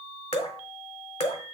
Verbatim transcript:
(no speech)